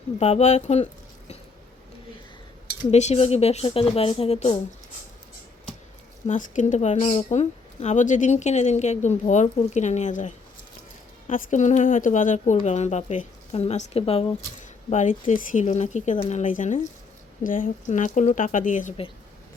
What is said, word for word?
বাবা এখন বেশিরভাগই ব্যবসার কাজে বাইরে থাকে, তো মাছ কিনতে পারে না ওরকম। আবার যেদিন কেনে দিনকে একদম ভরপুর কিনে নেওয়া যায়। আজকে মনে হয় হয়তো বাজার করবে আমার বাপে, কারণ আজকে বাবা বাড়িতে ছিল না, কি কে জানে আল্লাহ জানে। যাই হোক, না করলেও টাকা দিয়ে আসবে।